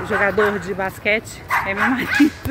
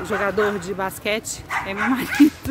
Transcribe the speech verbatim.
Jogador de basquete é meu marido.